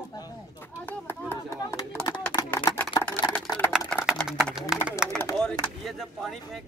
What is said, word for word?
और ये जब पानी फेंक